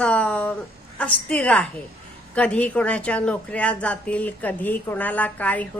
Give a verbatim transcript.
अस्थिर आहे. कधी कोणाच्या नोकऱ्या जातील, कधी कोणाला काय